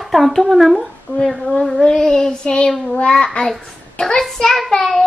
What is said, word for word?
Tantôt, mon amour? Oui, je vais voir un tout